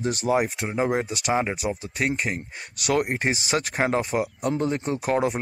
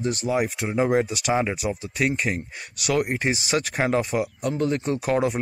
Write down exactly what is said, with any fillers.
this life, to renovate the standards of the thinking. So it is such kind of a umbilical cord of